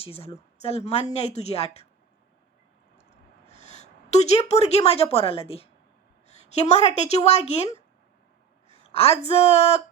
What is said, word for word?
झालो. चल मान्य आहे तुझी आठ. तुझी पोरगी माझ्या पोराला दे. ही मराठ्याची वाघीण आज